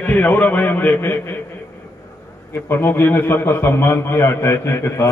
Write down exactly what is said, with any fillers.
और अभय हम देखें कि प्रमुख जी ने सबका सम्मान किया अटैचिंग के साथ।